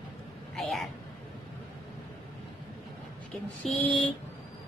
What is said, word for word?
Ayan. As you can see,